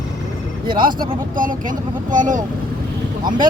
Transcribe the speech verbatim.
ఈ రాష్ట్ర ప్రభుత్వాలు కేంద్ర ప్రభుత్వాలు అంబేద్కర్